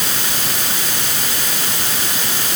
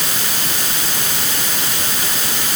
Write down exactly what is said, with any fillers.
(no speech)